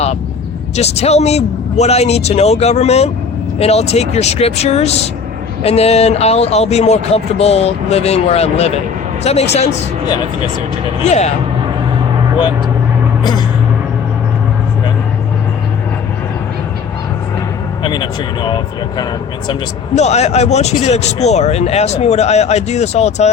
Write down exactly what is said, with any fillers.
Just tell me what I need to know, government, and I'll take your scriptures, and then I'll I'll be more comfortable living where I'm living. Does that make sense? Yeah, I think I see what you're getting at. Yeah. What? Okay. I mean, I'm sure you know all of your counter arguments. I'm just... No, I, I want you to explore and ask yeah. me what... I, I do this all the time.